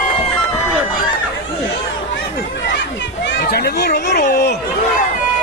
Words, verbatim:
¡Échale duro, duro!